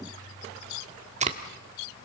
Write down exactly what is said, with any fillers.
(no speech)